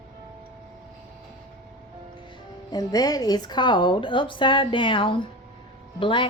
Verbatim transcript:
And that is called Upside Down Black